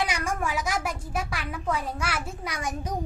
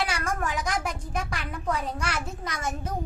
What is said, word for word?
நம்ம மிளகா பஜ்ஜி தான் பண்ண போறேங்க. அதுக்கு நான் வந்து